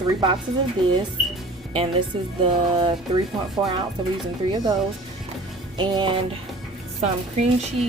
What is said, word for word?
three boxes of this, and this is the three point four ounce. I'm using three of those, and some cream cheese.